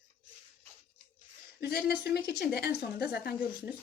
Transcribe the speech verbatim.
Üzerine sürmek için de en sonunda zaten görürsünüz.